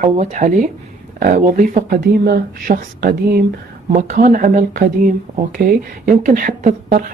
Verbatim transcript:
عودت عليه، وظيفة قديمة، شخص قديم، مكان عمل قديم. أوكي، يمكن حتى تضطر